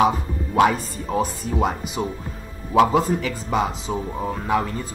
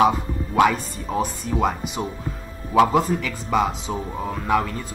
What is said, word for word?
have Y C or C Y. So we have gotten X bar, so um, now we need to